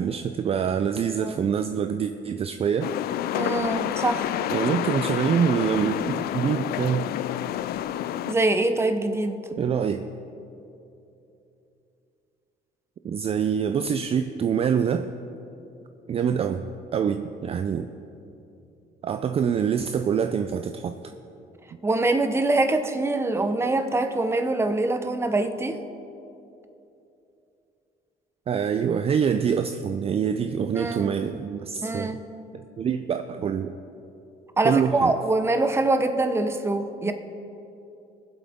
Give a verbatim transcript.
مش هتبقى لذيذة في مناسبة جديدة شوية؟ مم، صح. ممكن نشغلين جديد كده. زي ايه طيب جديد؟ ايه رأيك؟ زي بصي شريط وماله ده جامد أوي أوي يعني. أعتقد إن الليستة كلها تنفع تتحط. وماله دي اللي هي كانت فيه الأغنية بتاعت وماله لو ليلة تهنا بعيد دي. أيوة هي دي أصلا، هي دي أغنية مم. وماله بس. مم. الشريط بقى كله على كله حلو. فكرة وماله حلوة جدا للسلو.